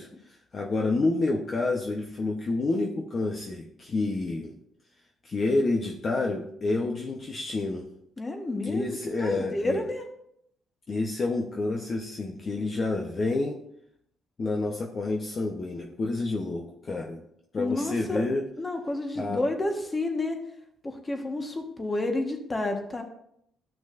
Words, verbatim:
Agora, no meu caso, ele falou que o único câncer que, que é hereditário é o de intestino. É mesmo? Esse é, é, né? Esse é um câncer, assim, que ele já vem na nossa corrente sanguínea. Coisa de louco, cara. Pra você Nossa, ver... Não, coisa de a... doido assim, né? Porque, vamos supor, é hereditário, tá